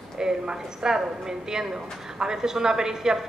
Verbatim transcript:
El magistrado, me entiendo. A veces una pericia